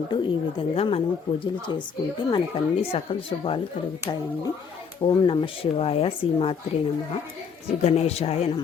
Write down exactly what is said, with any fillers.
అంటూ ఈ విధంగా మనం పూజలు చేసుకుంటే మనకు అన్ని సకల శుభాలు కలుగుతాయండి. ఓం నమః శివాయ, శ్రీమాత్రే నమః, శ్రీ గణేశాయ నమః.